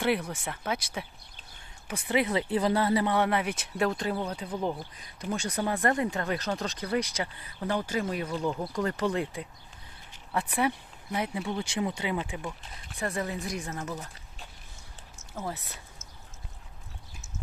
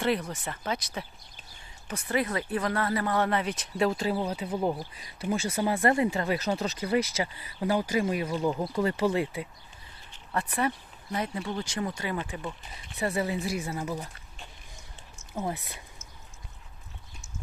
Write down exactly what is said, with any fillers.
постриглося, бачите? Постригли, і вона не мала навіть де утримувати вологу. Тому що сама зелень трави, якщо вона трошки вища, вона утримує вологу, коли полити. А це навіть не було чим утримати, бо вся зелень зрізана була. Ось.